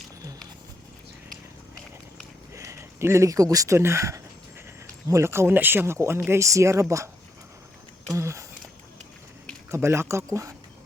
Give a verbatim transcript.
Dili lagi ko gusto na mulakaw na siya nga kuan guys, siyara ba. Um, kabalaka ko.